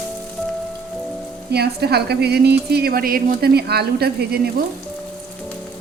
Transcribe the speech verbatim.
পেঁয়াজটা হালকা ভেজে নিয়েছি, এবারে এর মধ্যে আমি আলুটা ভেজে নেব।